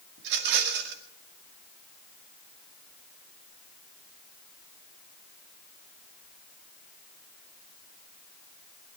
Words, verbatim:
(no speech)